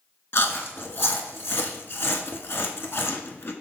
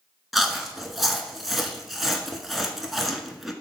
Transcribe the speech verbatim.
(no speech)